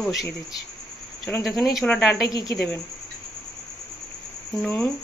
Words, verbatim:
বসিয়ে দিচ্ছি। চলুন দেখে নিই ছোলার ডালটায় কী কী দেবেন। নুন,